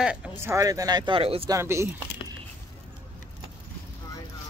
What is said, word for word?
It was harder than I thought it was going to be.